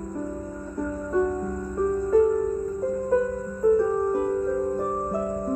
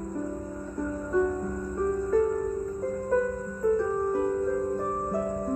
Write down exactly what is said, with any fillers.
(no speech)